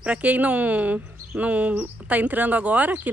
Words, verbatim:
Para quem não não está entrando agora aqui